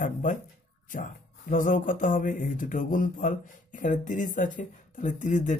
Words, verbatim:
এক বাই চার। লসাগু কত হবে? এই দুটো গুণফল, এখানে তিরিশ আছে, তাহলে তিরিশ দিয়ে